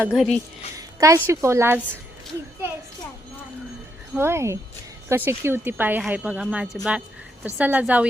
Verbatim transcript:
घरी काय शिकवलं आज? होय, कसे क्यूटी पाय आहे बघा माझे बाळ. तर चला जाऊ.